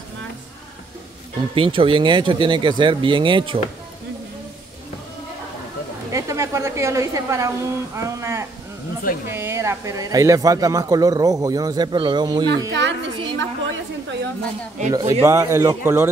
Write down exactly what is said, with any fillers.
más. Un pincho bien hecho tiene que ser bien hecho. Uh-huh. Esto me acuerdo que yo lo hice para un, una, un no sé qué era, pero era ahí le falta más color rojo, yo no sé, pero lo veo muy... Más carne, sí, más pollo siento yo. El, el, va, en los colores